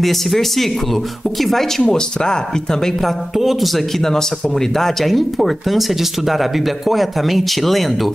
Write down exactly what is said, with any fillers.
nesse versículo, o que vai te mostrar, e também para todos aqui da nossa comunidade, a importância de estudar a Bíblia corretamente lendo